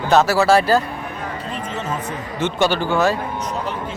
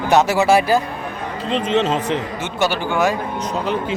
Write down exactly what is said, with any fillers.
দাঁতে কটা এটা? দুধ কতটুকু হয়? সকালে